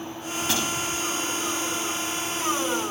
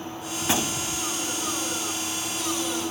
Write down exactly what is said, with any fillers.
(no speech)